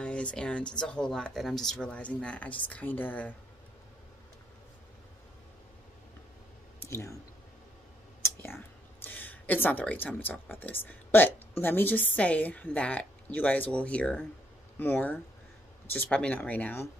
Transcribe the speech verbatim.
and it's a whole lot that I'm just realizing that I just kind of, you know, yeah, it's not the right time to talk about this. But let me just say that you guys will hear more, just probably not right now,